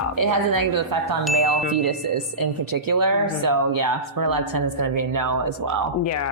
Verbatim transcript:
It has a negative effect on male fetuses in particular. Mm-hmm. So yeah, spermolactin is going to be a no as well. Yeah.